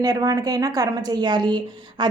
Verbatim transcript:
నిర్వహణకైనా కర్మ చెయ్యాలి.